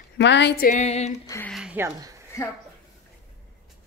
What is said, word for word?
My turn. يلا